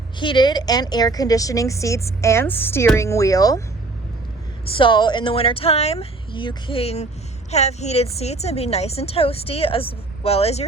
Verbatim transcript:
heated and air conditioning seats and steering wheel. So in the winter time, you can have heated seats and be nice and toasty, as well as your